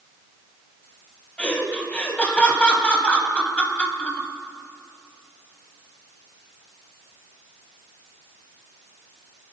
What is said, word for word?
(no speech)